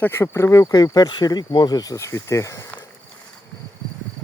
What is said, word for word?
Так що прививкою перший рік може зацвіти.